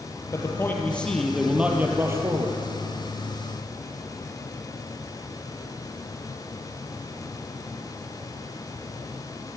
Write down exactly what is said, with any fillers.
At the point we see, they will not yet rush forward.